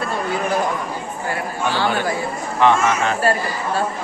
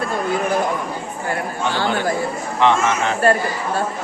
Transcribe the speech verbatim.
உயிரோட ஆ ஆ ஆ